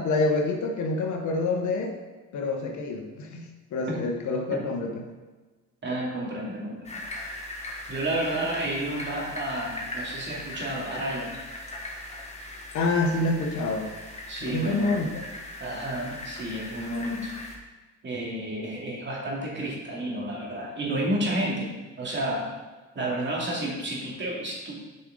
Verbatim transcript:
Playa Huequito, que nunca me acuerdo dónde es, pero sé que he ido. Pero así que conozco el nombre. Pues. Ah, comprendo, comprendo. Yo la verdad he ido a, no sé si has escuchado, Araya. Ah, sí lo he escuchado. Sí, es muy bonito. Ajá, sí, es muy bonito. Eh, es bastante cristalino, la verdad. Y no hay mucha gente. O sea, la verdad, o sea, si, si tú te... Si tú,